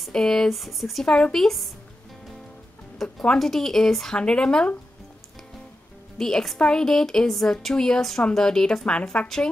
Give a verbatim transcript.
is sixty-five rupees. The quantity is one hundred milliliters. The expiry date is uh, two years from the date of manufacturing.